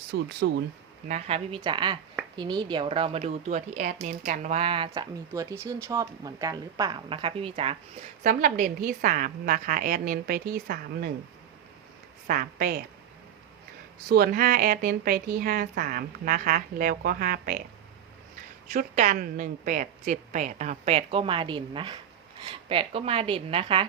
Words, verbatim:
ศูนย์ ศูนย์นะคะพี่พี่จ๋าทีนี้เดี๋ยวเรามาดูตัวที่แอดเน้นกันว่าจะมีตัวที่ชื่นชอบเหมือนกันหรือเปล่านะคะพี่พี่จ๋าสำหรับเด่นที่สามนะคะแอดเน้นไปที่สามหนึ่ง สามแปดส่วนห้าแอดเน้นไปที่ห้าสามนะคะแล้วก็ห้าแปดชุดกันหนึ่งแปด เจ็ดแปดนะคะแปดก็มาเด่นนะแปดก็มาเด่นนะคะ